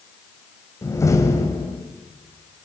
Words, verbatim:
(no speech)